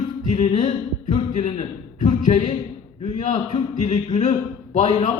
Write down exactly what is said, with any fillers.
Türk dilini, Türk dilini, Türkçeyi Dünya Türk Dili Günü bayramı